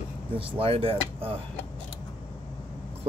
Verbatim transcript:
Then slide that uh,